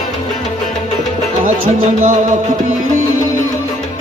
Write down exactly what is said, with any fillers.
Açma vakti